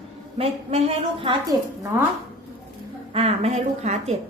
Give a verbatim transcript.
ไม่ไม่ให้ลูกค้าเจ็บเนาะอ่าไม่ให้ลูกค้าเจ็บ